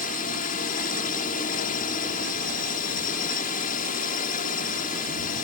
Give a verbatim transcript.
(no speech)